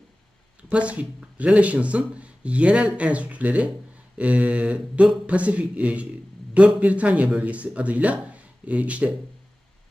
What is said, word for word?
Pacific Relations'ın yerel enstitüleri e, dört Pasifik e, dört Britanya bölgesi adıyla e, işte